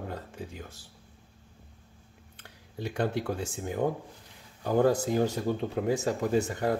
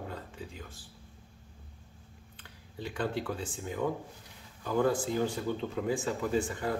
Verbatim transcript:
de Dios. El cántico de Simeón. Ahora, Señor, según tu promesa, puedes dejar